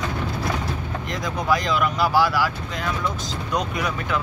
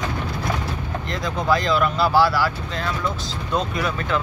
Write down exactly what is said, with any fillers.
ये देखो भाई, औरंगाबाद आ चुके हैं हम लोग। दो किलोमीटर